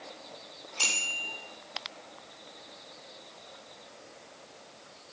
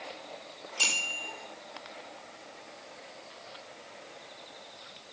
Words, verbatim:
(no speech)